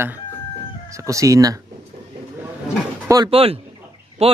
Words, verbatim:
Sa kusina. Paul, Paul.